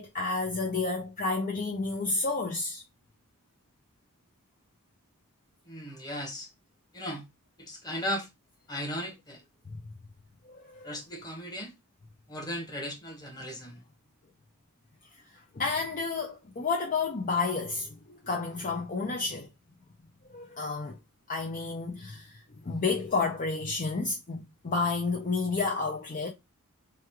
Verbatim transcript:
as their primary news source. Hmm, yes. You know, it's kind of ironic there. Trust the comedian more than traditional journalism. And uh, what about bias coming from ownership? Um, I mean, big corporations buying media outlet.